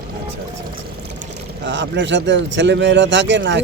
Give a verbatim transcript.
আচ্ছা আচ্ছা আচ্ছা। আপনার সাথে ছেলেমেয়েরা থাকে না?